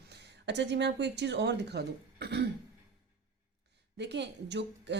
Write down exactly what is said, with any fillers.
अच्छा जी, मैं आपको एक चीज़ और दिखा दूँ। देखें, जो